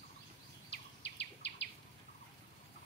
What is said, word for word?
(no speech)